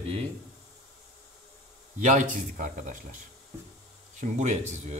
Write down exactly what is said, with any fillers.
bir yay çizdik arkadaşlar. Şimdi buraya çiziyorum.